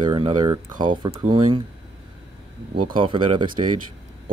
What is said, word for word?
there another call for cooling? We'll call for that other stage.